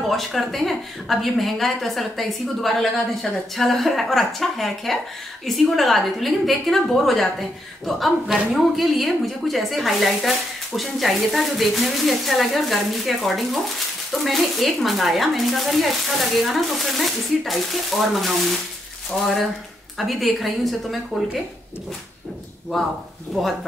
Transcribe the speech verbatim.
Wash करते हैं। अब ये महंगा है तो ऐसा लगता है इसी को दोबारा लगा दें, शायद अच्छा लग रहा है और अच्छा है, खैर इसी को लगा देती हूँ, लेकिन देख के ना बोर हो जाते हैं। तो अब गर्मियों के लिए मुझे कुछ ऐसे हाइलाइटर कुशन चाहिए था जो देखने में भी अच्छा लगे और गर्मी के अकॉर्डिंग हो। तो मैंने एक मंगाया, मैंने कहा अगर ये अच्छा लगेगा ना तो फिर मैं इसी टाइप के और मंगाऊंगी। और अभी देख रही हूँ इसे तो मैं खोल के, वाह बहुत